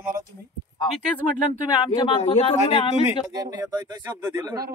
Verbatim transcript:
मी तेच म्हटलं तुम्ही आमच्या मार्फत शब्द दिला.